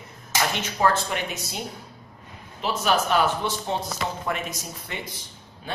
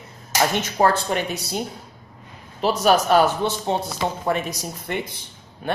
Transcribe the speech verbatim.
A gente corta os quarenta e cinco. Todas as, as duas pontas estão com quarenta e cinco feitos, né?